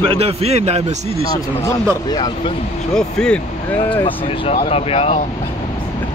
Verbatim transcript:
بعدا فين نعم سيدي. شوف المنظر، الطبيعه، الفن، شوف فين الطبيعه.